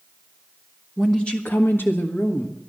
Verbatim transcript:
When did you come into the room?